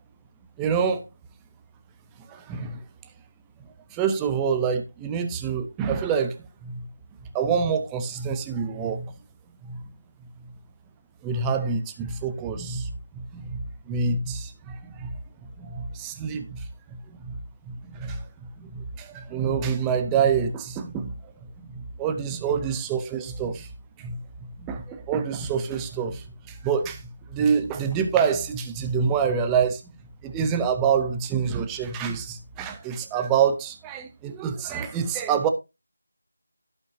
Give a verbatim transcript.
You know, first of all, like you need to. I feel like I want more consistency with work, with habits, with focus, with sleep. You know, with my diet. All this, all this surface stuff. All this surface stuff. But the the deeper I sit with it, the more I realize it isn't about routines or checklists. It's about it, it's it's about